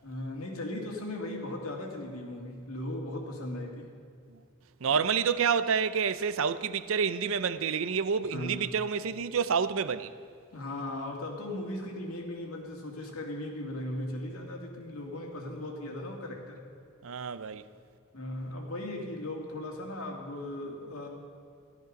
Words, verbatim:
नहीं चली तो उस समय वही बहुत ज़्यादा चली थी मूवी, लोगों को बहुत पसंद आई थी। नॉर्मली तो क्या होता है कि ऐसे साउथ की पिक्चरें हिंदी में बनती है, लेकिन ये वो हिंदी पिक्चरों में से थी जो साउथ में बनी। हाँ, और तब तो मूवीज की रीमेक भी नहीं बनती, सोचो इसका रीमेक भी बना, क्योंकि चली जाता थी, लोगों ने पसंद बहुत किया था ना वो कैरेक्टर। हाँ भाई। अब वही है कि लोग थोड़ा सा ना अब